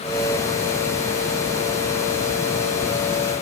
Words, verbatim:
(no speech)